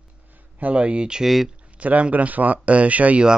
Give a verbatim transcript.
Hello YouTube, today I'm going to uh, show you how